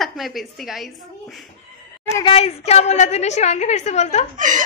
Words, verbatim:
तक मैं बेचती गाइस। गाइस क्या बोला तूने शिवांगी, फिर से बोल तो।